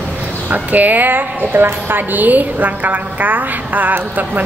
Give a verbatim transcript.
Oke, itulah tadi langkah-langkah uh, untuk